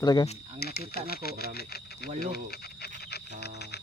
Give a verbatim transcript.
talaga? Ang nakita na ko, walo.